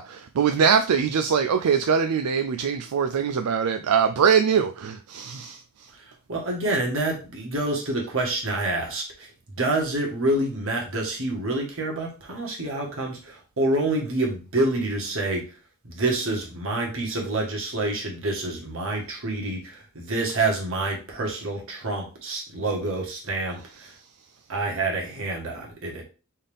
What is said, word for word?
But with NAFTA, he just like, okay, it's got a new name. We changed four things about it. Uh, brand new. Well, again, and that goes to the question I asked. Does it really matter? Does he really care about policy outcomes or only the ability to say, this is my piece of legislation, this is my treaty, this has my personal Trump logo stamp, I had a hand on in it?